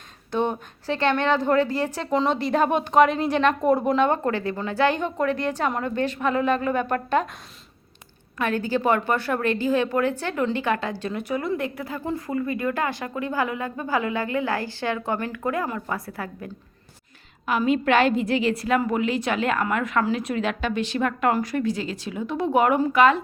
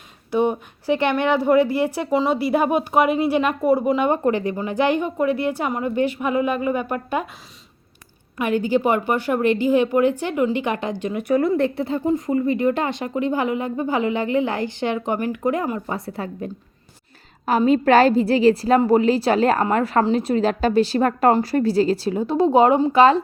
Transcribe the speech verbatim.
তো সে ক্যামেরা ধরে দিয়েছে, কোনো দ্বিধাবোধ করেনি যে না করবো না বা করে দেবো না, যাই হোক করে দিয়েছে। আমারও বেশ ভালো লাগলো ব্যাপারটা। আর এদিকে পরপর সব রেডি হয়ে পড়েছে ডন্ডি কাটার জন্য। চলুন দেখতে থাকুন ফুল ভিডিওটা, আশা করি ভালো লাগবে। ভালো লাগলে লাইক শেয়ার কমেন্ট করে আমার পাশে থাকবেন। আমি প্রায় ভিজে গেছিলাম বললেই চলে, আমার সামনের চুড়িদারটা বেশিরভাগটা অংশই ভিজে গেছিলো, তবু গরমকাল